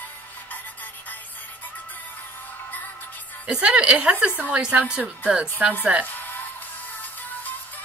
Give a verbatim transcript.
It's kind of, it has a similar sound to the sounds that